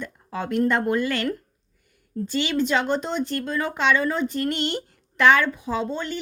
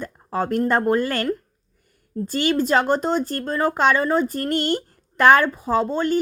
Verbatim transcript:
অবিন্দা বললেন, জীব জগত জীবন কারণ যিনি তার ভবলীলা